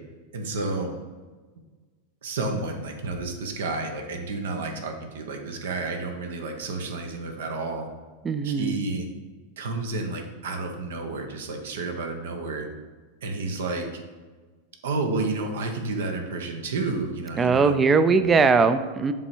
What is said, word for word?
And so someone like, you know, this this guy, like, I do not like talking to, like, this guy I don't really like socializing with at all. Mhm. He comes in, like, out of nowhere, just, like, straight up out of nowhere, and he's like, "Oh, well, you know, I could do that impression too, you know you Oh, wanna" here we go. Mm